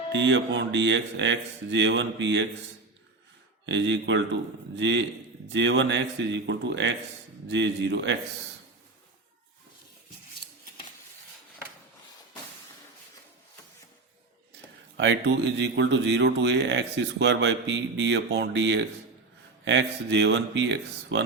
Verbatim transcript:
T upon D x x J one P x is equal to J J one x is equal to x J zero x. I two is equal to zero to A x square by P D upon D x x J one P x one